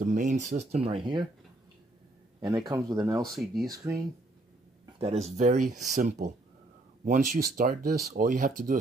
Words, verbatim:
the main system right here. And it comes with an L C D screen that is very simple. Once you start this, all you have to do is